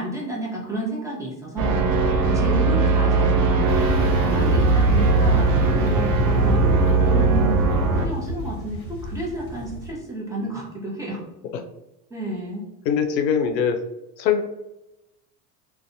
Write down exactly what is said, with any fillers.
안 된다는 약간 그런 생각이 있어서 제 몸을 다 신경 쓰는 것 같은데 좀 그래서 약간 스트레스를 받는 것 같기도 해요. 네. 근데 지금 이제 설